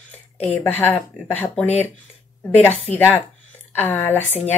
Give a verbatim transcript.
eh, vas, a, vas a poner veracidad a las señales